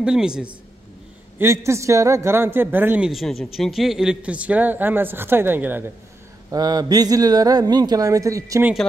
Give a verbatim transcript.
bilmeysiz. Elektriçkalara garantiya berilmeydi şunun için. Çünkü elektriçkalar hemesi Xitoydan geladi. Bezililere ming kilometr, ikki ming kilometr